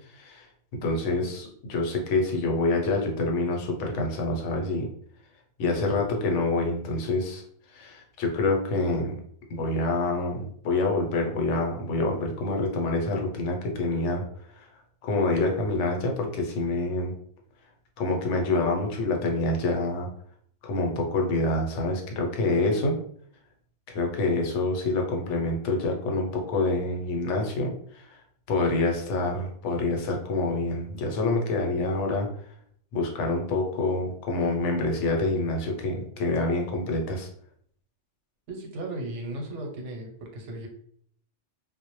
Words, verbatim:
Entonces, yo sé que si yo voy allá, yo termino súper cansado, ¿sabes? Y, y hace rato que no voy, entonces yo creo que voy a, voy a volver, voy a, voy a volver como a retomar esa rutina que tenía como de ir a caminar allá, porque sí me, como que me ayudaba mucho y la tenía ya como un poco olvidada, ¿sabes? Creo que eso, creo que eso si lo complemento ya con un poco de gimnasio, podría estar, podría estar como bien. Ya solo me quedaría ahora buscar un poco como membresías de gimnasio que, que vea bien completas. Sí, sí, claro, y no solo tiene por qué ser